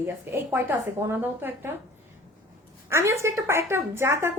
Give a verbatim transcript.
আজকে এই কয়টা আছে গনা দাও তো একটা। আমি আজকে একটা একটা যা তা